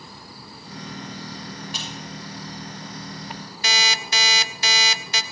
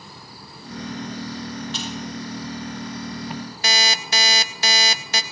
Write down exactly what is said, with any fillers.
(no speech)